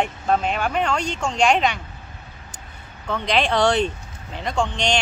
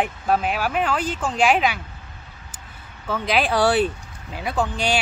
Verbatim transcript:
Bà mẹ bà mới nói với con gái rằng: con gái ơi, mẹ nói con nghe,